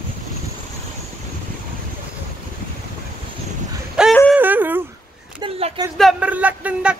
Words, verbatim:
The luck is the